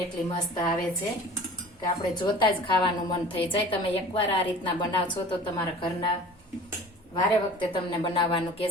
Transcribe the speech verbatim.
એટલી મસ્ત આવે છે કે આપણે જોતા જ ખાવાનું મન થઈ જાય. તમે એકવાર આ રીતના બનાવશો તો તમારા ઘરના વારે વખતે તમને બનાવવાનું કે